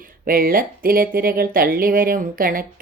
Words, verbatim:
വെള്ളത്തിലെ തിരകൾ തള്ളിവരും കണക്കെ